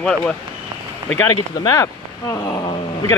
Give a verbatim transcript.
What, what? We gotta get to the map. Oh. We gotta